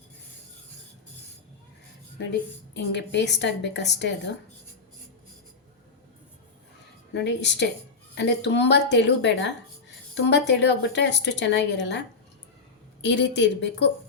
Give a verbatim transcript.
ನೋಡಿ ಹಿಂಗೆ ಪೇಸ್ಟ್ ಆಗಬೇಕಷ್ಟೇ ಅದು. ನೋಡಿ ಇಷ್ಟೇ, ಅಂದರೆ ತುಂಬ ತೆಳು ಬೇಡ, ತುಂಬ ತೆಳು ಆಗಿಬಿಟ್ರೆ ಅಷ್ಟು ಚೆನ್ನಾಗಿರಲ್ಲ. ಈ ರೀತಿ ಇರಬೇಕು.